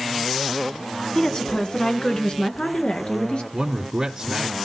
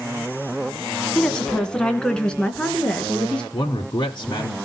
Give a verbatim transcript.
I think it's supposed that I'm going to miss my party there, so it is. One regrets that.